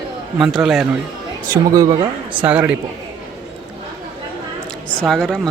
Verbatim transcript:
ಮಂತ್ರಾಲಯ ನೋಡಿ, ಶಿವಮೊಗ್ಗ ವಿಭಾಗ ಸಾಗರ ಡಿಪೋ ಸಾಗರ